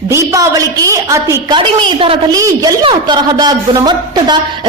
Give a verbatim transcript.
ದೀಪಾವಳಿಗೆ ಅತಿ ಕಡಿಮೆ ದರದಲ್ಲಿ ಎಲ್ಲಾ ತರಹದ ಗುಣಮಟ್ಟದ